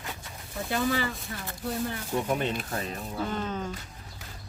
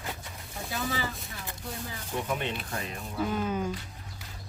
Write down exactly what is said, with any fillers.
พอเจ้ามาหาเคยมากลัวเขาไม่เห็นไข่ต้องรอ